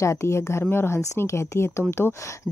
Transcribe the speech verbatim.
जाती है घर में और हंसनी कहती है तुम तो